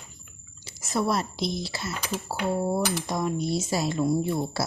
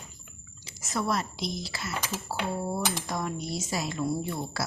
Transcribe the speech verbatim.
สวัสดีค่ะทุกคนตอนนี้แสหลงอยู่กับ